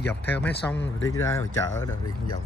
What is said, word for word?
Dọc theo mé sông rồi đi ra ngoài chợ rồi đi vòng.